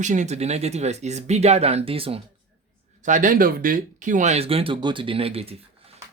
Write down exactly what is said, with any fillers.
pushing into the negative x is bigger than this one. So at the end of the day, Q one is going to go to the negative.